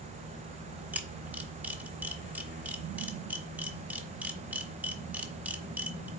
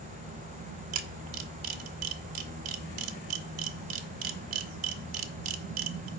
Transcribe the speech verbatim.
(no speech)